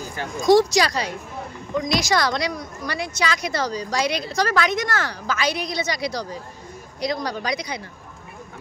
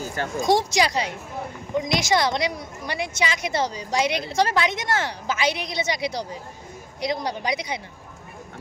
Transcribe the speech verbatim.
খুব চা খাই, ওর নেশা, মানে মানে চা খেতে হবে বাইরে, তবে বাড়িতে না, বাইরে গেলে চা খেতে হবে এরকম ব্যাপার, বাড়িতে খায় না।